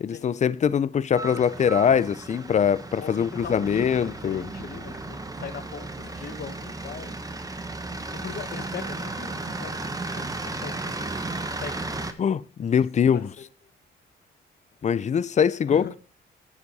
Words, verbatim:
Eles estão sempre tentando puxar para as laterais, assim, para para fazer um Sempre dar um drible na cruzamento. frente, sair na ponta, dribla um, vai. Eles, usam- eles pegam uma muita técnica Oh, meu de Deus! finalização. Imagina se saísse gol.